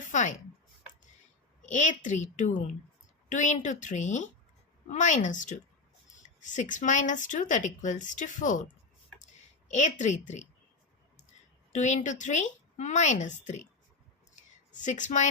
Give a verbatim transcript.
five. eight, three, two. two into three minus two. six minus two, that equals to four. eight, three, three. two into three minus three. six minus